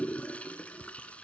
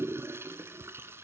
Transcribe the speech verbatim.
(no speech)